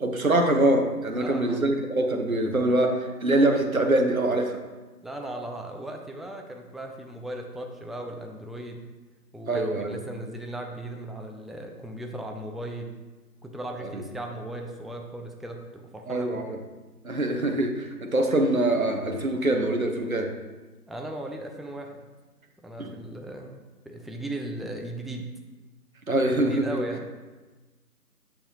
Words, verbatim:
وبصراحه كان اه يعني انا كان بالنسبه لي كان اه كان بي- فاهم اللي هو اللي هي لعبه التعبان دي، اه عارفها. لا انا على وقتي بقى كانت بقى في الموبايل التاتش بقى والاندرويد، ايوه وكان ايوه. لسه منزلين لعب جديد من على الكمبيوتر على الموبايل. كنت بلعب جي تي اس ايوه على الموبايل الصغير خالص كده، كنت ببقى فرحان قوي. ايوه. انت اصلا آه، ألفين وكام؟ مواليد ألفين وكام؟ انا مواليد ألفين وواحد. انا في ال- في الجيل ال- الجديد، ايوه. جديد قوي يعني.